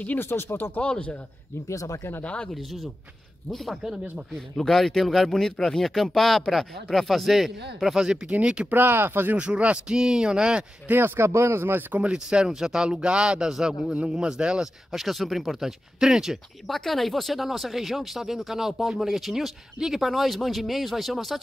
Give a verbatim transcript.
Seguindo todos os protocolos, a limpeza bacana da água, eles usam. Muito bacana mesmo aqui, né? Lugar, e tem lugar bonito para vir acampar, para fazer, né? para fazer piquenique, para fazer um churrasquinho, né? É. Tem as cabanas, mas como eles disseram, já está alugadas, algumas delas. Acho que é super importante. Trinity. Bacana, e você da nossa região que está vendo o canal Paulo Moretti News, ligue para nós, mande e-mails, vai ser uma satisfação.